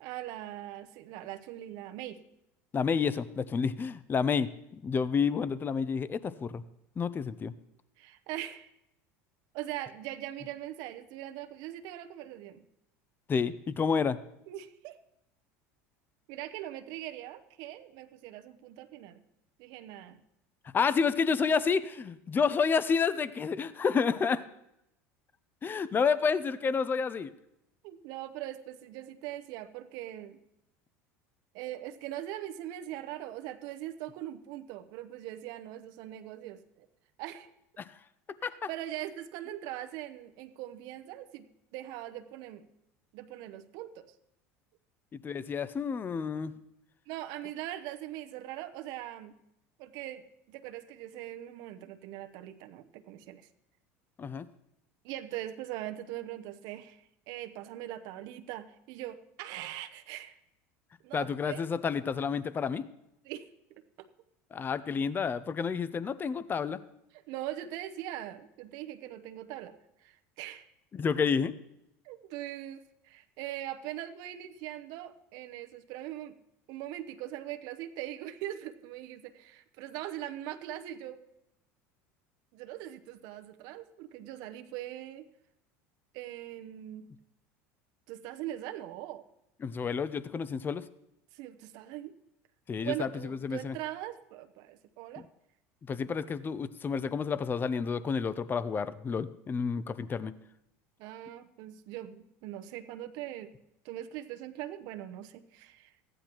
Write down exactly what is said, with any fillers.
Ah, la, sí, la, la Chun-Li, la Mei. La Mei, eso, la Chun-Li. La Mei. Yo vi dibujándote la Mei y dije, esta es furro. No tiene sentido. O sea, yo ya miré el mensaje, yo estoy mirando, la- yo sí tengo la conversación. Sí, ¿y cómo era? Mira que no me triggería que me pusieras un punto al final. Dije, nada. Ah, sí, es que yo soy así. Yo soy así desde que... No me pueden decir que no soy así. No, pero después yo sí te decía porque eh, es que no sé, a mí se me hacía raro. O sea, tú decías todo con un punto, pero pues yo decía, no, esos son negocios. Pero ya después cuando entrabas en, en confianza, sí dejabas de poner, de poner los puntos. Y tú decías, "Hmm". No, a mí la verdad se me hizo raro, o sea, porque te acuerdas que yo ese momento no tenía la tablita, ¿no? De comisiones. Ajá. Y entonces, pues obviamente tú me preguntaste, eh, pásame la tablita. Y yo, O sea, ¿tú no, creaste pues, esa tablita solamente para mí? sí. Ah, qué linda. ¿Por qué no dijiste, no tengo tabla? No, yo te decía, yo te dije que no tengo tabla. ¿Yo qué dije? Entonces, eh, apenas voy iniciando en eso. Espérame un, mo- un momentico, salgo de clase y te digo, y después tú me dijiste, pero estabas en la misma clase y yo, yo no sé si tú estabas atrás, porque yo salí fue, en- ¿tú estás en esa? No. ¿En suelos? ¿Yo te conocí en suelos? Sí, tú estabas ahí. Sí, yo estaba al Bueno, principio de tú, tú semestre. entrabas pa- para decir hola. Pues sí, pero es que tú, su merced cómo se la pasaba saliendo con el otro para jugar LOL en un café internet. Ah, pues yo no sé, ¿cuándo te... ¿Tú me escribiste eso en clase? Bueno, no sé.